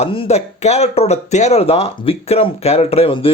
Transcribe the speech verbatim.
அந்த கேரக்டரோட தேடல் தான் விக்ரம் கேரக்டரே வந்து